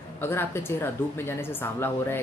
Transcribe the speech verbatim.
अगर आपका चेहरा धूप में जाने से सांवला हो रहा है,